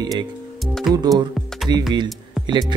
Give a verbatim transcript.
एक to door three wheel electric